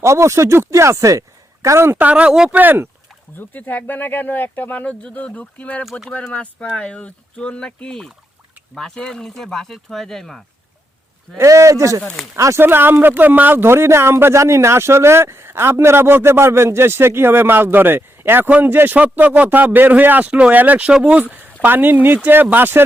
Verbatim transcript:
অবশ্যই যুক্তি আছে, কারণ তারা ওপেন। যুক্তি থাকবে না কেন? একটা মানুষ যদি দুঃখী মেরে প্রতিবার মাছ পায়, চোর নাকি বাঁশের নিচে বাঁশে থয়ে যায় মাছ। এই যে আসলে আমরা তো মাছ ধরি না, আমরা জানি না। আসলে আপনারা বলতে পারবেন যে সে কিভাবে মাছ ধরে। এখন যে সত্য কথা বের হয়ে আসলো, অ্যালেক্স সবুজ পানির নিচে বাঁশের